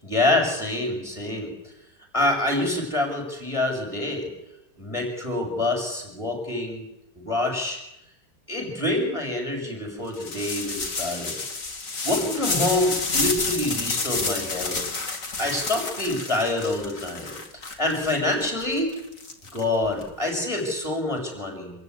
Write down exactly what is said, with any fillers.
Yeah, same, same. I, I used to travel three hours a day. Metro, bus, walking, rush. It drained my energy before the day even started. Working from home literally restored my health. I stopped being tired all the time. And financially, God, I saved so much money.